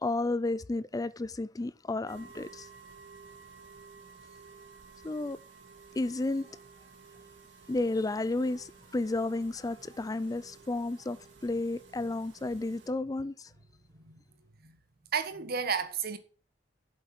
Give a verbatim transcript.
always need electricity or updates. So, isn't their value is preserving such timeless forms of play alongside digital ones? I think they're absolutely